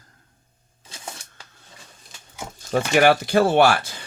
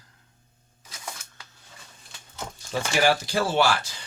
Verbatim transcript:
Let's get out the kilowatt.